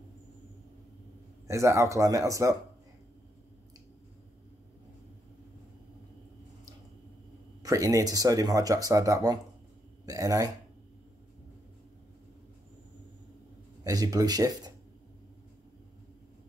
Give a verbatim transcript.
Is that alkali metal still? Pretty near to sodium hydroxide, that one, the N A. There's your blue shift.